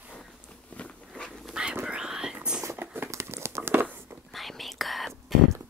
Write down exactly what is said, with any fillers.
I brought my makeup